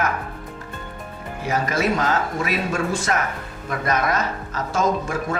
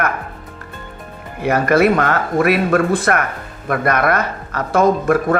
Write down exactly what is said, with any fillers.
Yang kelima, urin berbusa, berdarah atau berkurang